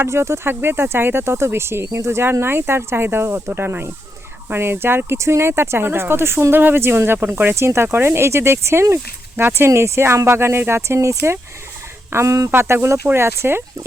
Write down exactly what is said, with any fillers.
আর যত থাকবে তার চাহিদা তত বেশি, কিন্তু যার নাই তার চাহিদা অতটা নাই, মানে যার কিছুই নাই তার চাহিদা। কত সুন্দরভাবে জীবনযাপন করে চিন্তা করেন। এই যে দেখছেন গাছের নিচে, আম বাগানের গাছের নিচে আম পাতাগুলো পড়ে আছে,